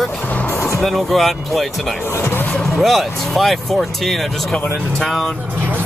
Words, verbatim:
and then we'll go out and play tonight. Well, it's five fourteen. I'm just coming into town.